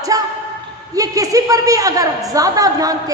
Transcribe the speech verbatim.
अच्छा, ये किसी पर भी अगर ज्यादा ध्यान